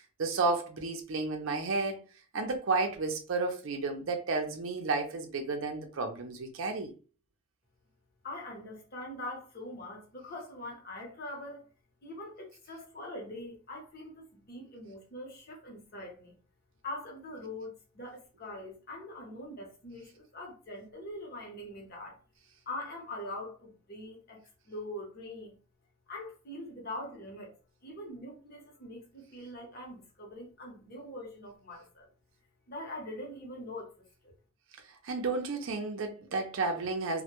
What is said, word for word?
the soft breeze playing with my hair, and the quiet whisper of freedom that tells me life is bigger than the problems we carry. I understand that so much because when I travel, even it's just for a day, I feel this deep emotional shift inside me. As if the roads, the skies, and the unknown destinations are gently reminding me that I am allowed to breathe, explore, dream, and feel without limits. Even new places makes me feel like I am discovering a new version of myself that I didn't even know existed. And don't you think that, that traveling has